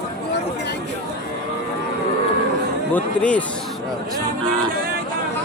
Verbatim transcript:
বত্রিশ। আচ্ছা